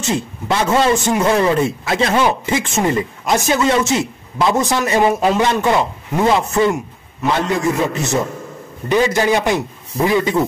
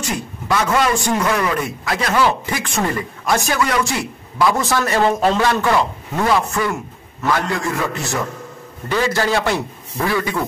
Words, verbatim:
बाघ आ सिंहर लड़ई आज्ञा हाँ ठीक शुणिले आसिया को जाऊँगी बाबूसान एवं अम्लान नुआ फिल्म माल्यगिरी टीजर डेट जानिया भिडियोटी को